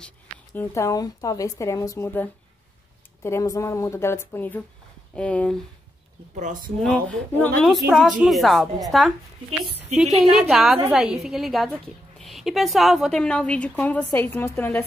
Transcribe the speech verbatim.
Então, talvez teremos muda, teremos uma muda dela disponível é, no próximo no, álbum. No, nos próximos dias. álbuns, é. tá? Fiquem, fiquem, fiquem ligados aí, aí, fiquem ligados aqui. E, pessoal, eu vou terminar o vídeo com vocês mostrando essa